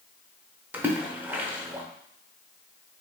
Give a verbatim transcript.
(no speech)